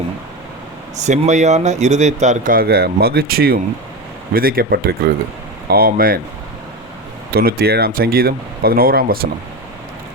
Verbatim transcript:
செம்மையான இருதயத்தாருக்காக மகிழ்ச்சியும் விதைக்கப்பட்டிருக்கிறது. ஆமென். தொண்ணூற்றி ஏழாம் சங்கீதம் பதினோராம் வசனம்.